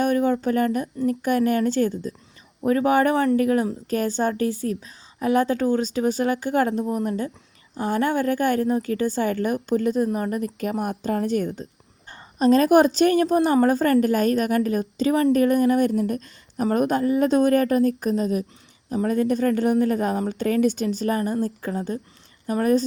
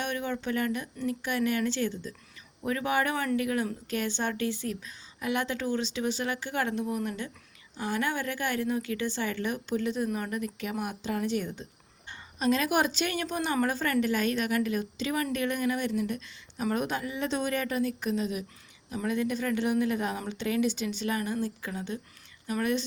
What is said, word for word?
ഒരു കുഴപ്പമില്ലാണ്ട് നിൽക്കുക തന്നെയാണ് ചെയ്തത്. ഒരുപാട് വണ്ടികളും കെ എസ് ആർ ടി സിയും അല്ലാത്ത ടൂറിസ്റ്റ് ബസ്സുകളൊക്കെ കടന്നു പോകുന്നുണ്ട്. ആന അവരുടെ കാര്യം നോക്കിയിട്ട് സൈഡിൽ പുല്ല് തിന്നുകൊണ്ട് നിൽക്കുക മാത്രമാണ് ചെയ്തത്. അങ്ങനെ കുറച്ച് കഴിഞ്ഞപ്പോൾ നമ്മൾ ഫ്രണ്ടിലായി. ഇതാ കണ്ടില്ലേ, ഒത്തിരി വണ്ടികൾ ഇങ്ങനെ വരുന്നുണ്ട്. നമ്മൾ നല്ല ദൂരമായിട്ടാണ് നിൽക്കുന്നത്. നമ്മളിതിൻ്റെ ഫ്രണ്ടിലൊന്നുമില്ല, നമ്മൾ ഇത്രയും ഡിസ്റ്റൻസിലാണ് നിൽക്കുന്നത്. നമ്മൾ